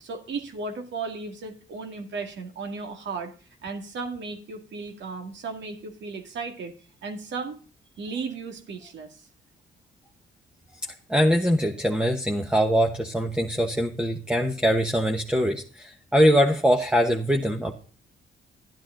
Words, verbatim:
So each waterfall leaves its own impression on your heart, and some make you feel calm, some make you feel excited, and some leave you speechless. And isn't it amazing how water, something so simple, can carry so many stories? Every waterfall has a rhythm, a